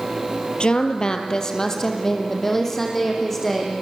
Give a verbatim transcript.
John the Baptist must have been the Billy Sunday of his day.